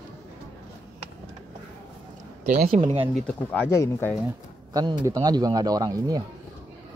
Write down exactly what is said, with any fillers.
Kayaknya sih mendingan ditekuk aja ini kayaknya. Kan di tengah juga nggak ada orang ini ya.